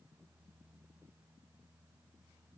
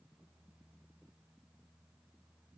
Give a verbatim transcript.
(no speech)